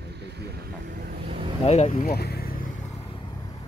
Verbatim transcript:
Đấy đấy, đúng rồi.